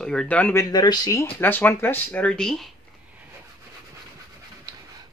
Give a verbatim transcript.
So you're done with letter C. Last one, class, letter D.